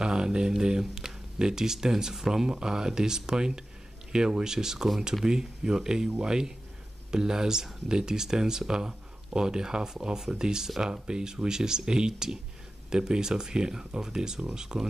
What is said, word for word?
uh, the, the, the distance from uh, this point here, which is going to be your A Y plus the distance uh, or the half of this uh, base, which is eighty. The base of here of this was going